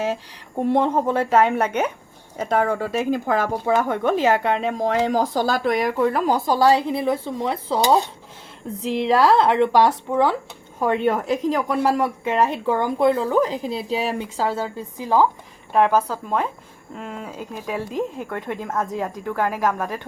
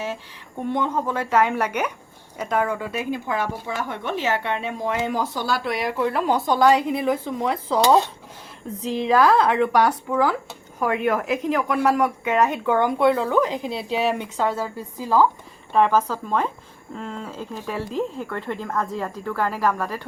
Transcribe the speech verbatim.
কোমল হ'বলৈ টাইম লাগে এটা ৰদতে এইখিনি ভৰাব পৰা হৈ গ'ল ইয়াৰ কাৰণে মই মছলা তৈয়াৰ কৰি লম মছলা এইখিনি লৈছো মই চফ জিৰা আৰু পাঁচফোৰণ সৰিয়হ এইখিনি অকনমান মই কেৰাহীত গৰম কৰি ললো এইখিনি এতিয়া মিক্সাৰ জাৰত পিচি লওঁ তাৰ পাছত মই এইখিনি তেল দি হে কৰি থৈ দিম আজি ৰাতিটোৰ কাৰণে গামলাতে